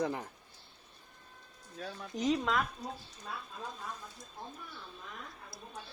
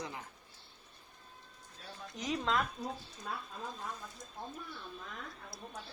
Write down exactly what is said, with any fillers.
জানা ই মাত মোক না আমার মা মাত অমা মা আর মোক পাতে